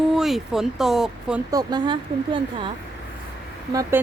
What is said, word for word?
อุ้ยฝนตกฝนตกนะคะเพื่อนๆค่ะมาเป็น